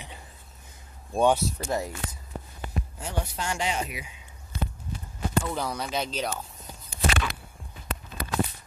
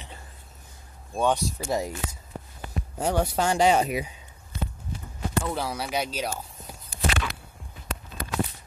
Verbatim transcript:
washed for days. Well, let's find out here. Hold on, I gotta get off.